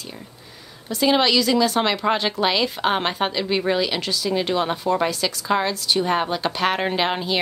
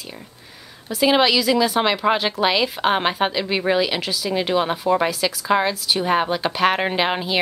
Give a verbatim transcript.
here. I was thinking about using this on my Project Life. Um, I thought it would be really interesting to do on the four by six cards to have like a pattern down here.